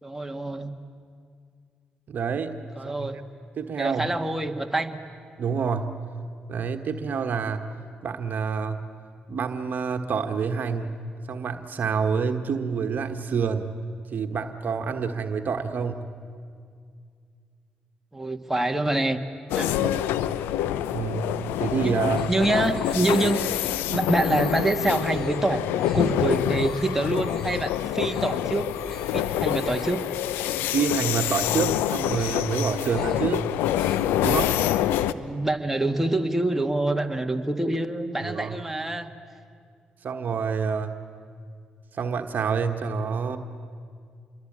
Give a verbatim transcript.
đúng rồi, đúng rồi. Đấy, Có rồi. tiếp Cái đó theo. khá là hôi và tanh. Đúng rồi. Đấy, tiếp theo là bạn à, băm à, tỏi với hành, xong bạn xào lên chung với lại sườn. Thì bạn có ăn được hành với tỏi không? Ôi phải luôn bạn này. Thế thì nhưng, à, nhưng nhá, nhưng nhưng bạn, bạn là bạn sẽ xào hành với tỏi cùng với cái thịt đó luôn hay bạn phi tỏi trước, phi hành và tỏi trước? ghi hành và tỏi trước xong rồi mới bỏ sườn ra chứ, đúng không? Bạn phải nói đúng thứ tự chứ, đúng rồi, bạn phải nói đúng thứ tự chứ, bạn đang dạy tôi Đó. mà. Xong rồi à, xong bạn xào lên cho nó